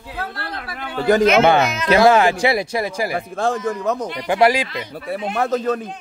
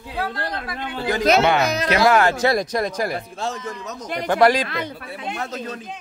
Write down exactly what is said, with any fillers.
Don Johnny, va, ¿quién va? Chele, chele, chele. Don Johnny, vamos. Después va Lipe. No quedemos mal, Don Johnny.